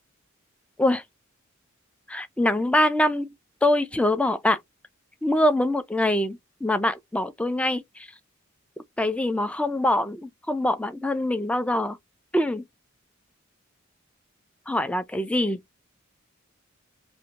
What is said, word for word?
Uầy, nắng ba năm tôi chớ bỏ bạn, mưa mới một ngày mà bạn bỏ tôi ngay. Cái gì mà không bỏ không bỏ bản thân mình bao giờ. Hỏi là cái gì?